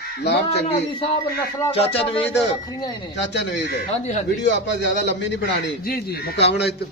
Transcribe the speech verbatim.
ਲਾਮ ਚੰਗੀ ਚਾਚਾ ਨਵੀਦ ਚਾਚਾ ਨਵੀਦ ਵੀਡੀਓ ਆਪਾਂ ਜ਼ਿਆਦਾ ਲੰਮੀ ਨਹੀਂ ਬਣਾਣੀ ਜੀ ਜੀ ਮੁਕਾਵਣਾ